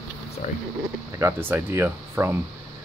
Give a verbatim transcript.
sorry, I got this idea from